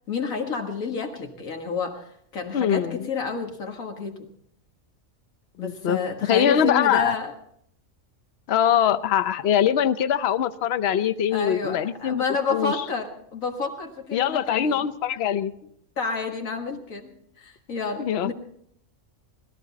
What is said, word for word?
مين هيطلع بالليل ياكلك؟ يعني هو كان حاجات امم كتيرة قوي بصراحة واجهته. بس بالظبط. آه، تخيلي تخيلي انا الفيلم بقى. ده. اه ه- غالبا كده هقوم اتفرج عليه تاني، بقالي ايوه، كتير ما ما انا شفتوش. بفكر بفكر في كده انا يلا تعالي نقعد كمان. نتفرج عليه. تعالي نعمل كده. يلا. يلا.